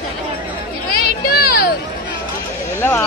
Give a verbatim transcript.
వెళ్ళవా